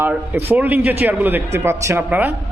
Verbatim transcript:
আর folding যে চেয়ারগুলো দেখতে পাচ্ছেন আপনারা